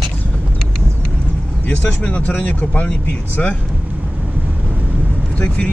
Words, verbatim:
Jesteśmy na terenie kopalni Pilce. W tej chwili